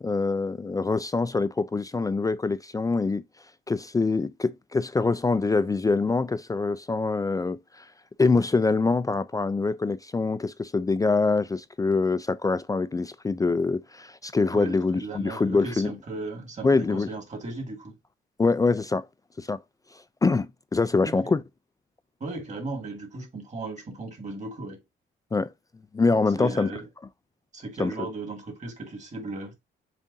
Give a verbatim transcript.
euh, ressent sur les propositions de la nouvelle collection et qu'est-ce qu'elle ressent déjà visuellement, qu'est-ce qu'elle ressent euh, émotionnellement par rapport à la nouvelle collection, qu'est-ce que ça dégage, est-ce que ça correspond avec l'esprit de ce qu'elle voit de l'évolution du football féminin. C'est un peu, un peu ouais, conseiller en stratégie du coup. Ouais, ouais c'est ça, c'est ça. Et ça, c'est vachement cool. Ouais, carrément, mais du coup, je comprends, je comprends que tu bosses beaucoup, ouais. Ouais, mais en même temps, ça me... C'est quel genre d'entreprise que tu cibles